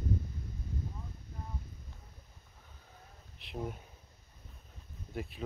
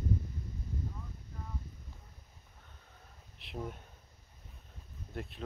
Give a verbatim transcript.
Şimdi bir de kilo